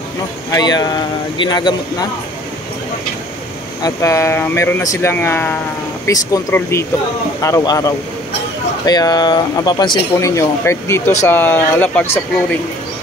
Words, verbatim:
no, ay uh, ginagamot na. At uh, meron na silang uh, pest control dito araw-araw. Kaya mapapansin po ninyo kahit dito sa lapag sa flooring